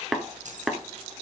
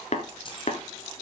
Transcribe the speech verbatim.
(no speech)